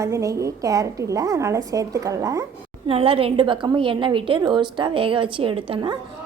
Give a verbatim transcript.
வந்து நெய் கேரட் இல்லை, அதனால் சேர்த்துக்கல. நல்லா ரெண்டு பக்கமும் எண்ணெய் விட்டு ரோஸ்ட்டாக வேக வச்சு எடுத்தோன்னா